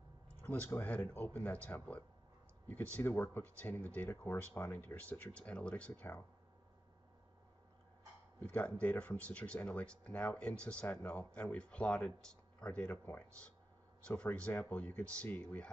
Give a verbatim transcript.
Let's go ahead and open that template. You can see the workbook containing the data corresponding to your Citrix Analytics account. We've gotten data from Citrix Analytics now into Sentinel, and we've plotted our data points. So for example, you could see we